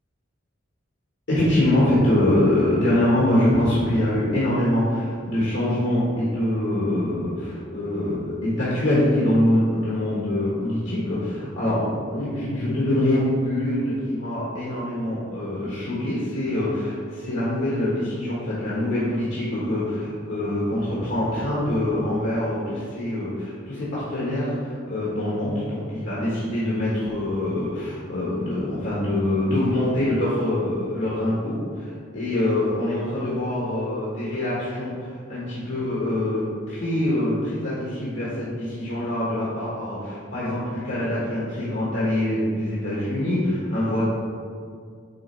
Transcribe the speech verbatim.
Effectivement, en fait, euh, dernièrement, moi, je pense qu'il y a eu énormément de changements et de euh, et d'actualité dans le monde, dans le monde euh, politique. Alors, je, je te donnerai l'une qui m'a énormément euh, choqué, c'est euh, c'est la nouvelle décision, en fait, la nouvelle politique que euh, qu'entreprend Trump euh, envers euh, tous ses euh, tous ses partenaires euh, dans le monde. Donc, il a décidé de mettre euh, euh, de, enfin de, d'augmenter leurs euh, leurs impôts. Et euh, on est en train de voir euh, des réactions un petit peu euh, très, euh, très agressives vers cette décision-là de la part, par, par exemple, du Canada, qui est un très grand allié des États-Unis, un voisin